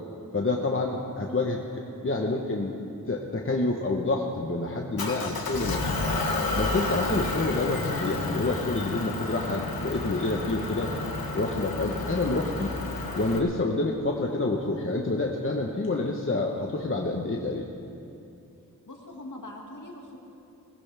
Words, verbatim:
فده طبعًا هتواجه يعني ممكن ت تكيُّف أو ضغط إلى حدٍ ما على الشغل نفسه. بس أنت أصلًا الشغل دوّة يعني اللي هو الشغل الجديد المفروض رايحة بقيت مديرة فيه وكده ورُحنا فعلًا رُحتِ والّا لسه قدّامِك فترة كده وتروحي؟ يعني أنتِ بدأتِ فعلًا فيه والّا لسه هتروحي بعد قد إيه تقريبًا؟ بُص، هم بعتوا لي رسوم